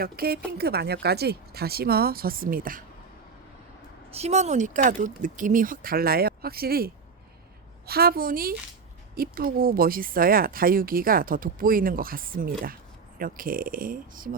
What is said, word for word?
이렇게 핑크 마녀까지 다 심어줬습니다. 심어 놓으니까 또 느낌이 확 달라요. 확실히 화분이 이쁘고 멋있어야 다육이가 더 돋보이는 것 같습니다. 이렇게 심어